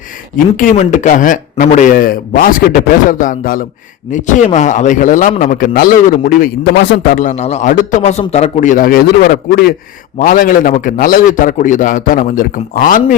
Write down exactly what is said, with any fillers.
இன்க்ரிமெண்ட்டுக்காக நம்முடைய பாஸ்கிட்ட பேசுகிறதா இருந்தாலும் நிச்சயமாக அவைகளெல்லாம் நமக்கு நல்ல ஒரு முடிவை இந்த மாதம் தரலனாலும் அடுத்த மாதம் தரக்கூடியதாக, எதிர்வரக்கூடிய மாதங்களில் நமக்கு நல்லதை தரக்கூடியதாகத்தான் அமைந்திருக்கும். ஆன்மீக